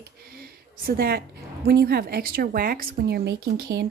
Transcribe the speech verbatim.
so that when you have extra wax when you're making candles,